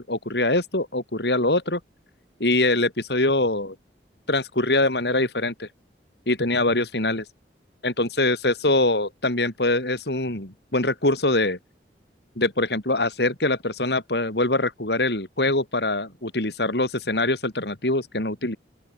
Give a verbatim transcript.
ocurría esto, ocurría lo otro, y el episodio transcurría de manera diferente y tenía varios finales. Entonces eso también puede, es un buen recurso de, de, por ejemplo, hacer que la persona pues, vuelva a rejugar el juego para utilizar los escenarios alternativos que no utilizó